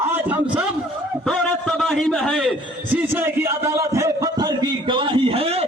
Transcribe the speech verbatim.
आज हम सब दौरे तबाही में है, शीशे की अदालत है, पत्थर की गवाही है।